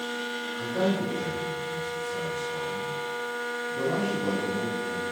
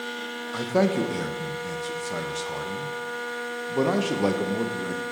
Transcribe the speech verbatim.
"I thank you, Anakin," answered Cyrus Harding, "but I should like a more direct